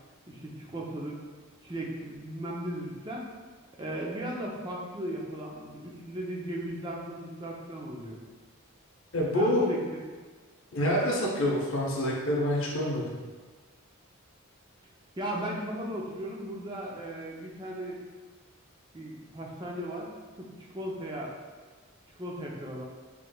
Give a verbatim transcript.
işte çikolatadır, çilektir, bilmem nedir falan. Ee, biraz da farklı yapılan, üstünde de cevizler, fıstıklar falan oluyor. E bu nerede satıyor bu Fransız ekleri? Ben hiç görmedim. Ya ben kafada oturuyorum. Burada e, bir tane bir pastane var. Çikolataya, çikolata yapıyorlar.